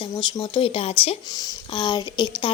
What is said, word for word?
চামচ মতো এটা আছে। আর এক তার